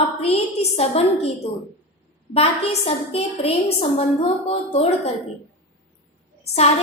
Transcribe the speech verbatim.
अप्रीति संबंध की तोड़, बाकी सबके प्रेम संबंधों को तोड़ करके सारे